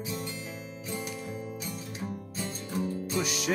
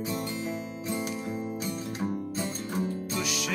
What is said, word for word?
Push